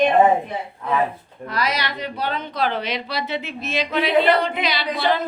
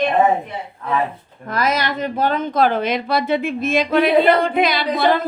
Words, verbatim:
হয় আসলে বরণ করো, এরপর যদি বিয়ে করে নিয়ে ওঠে আর বরণ